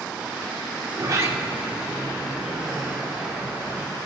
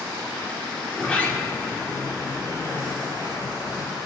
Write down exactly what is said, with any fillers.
(no speech)